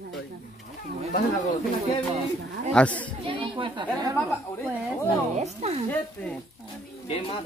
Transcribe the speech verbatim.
As.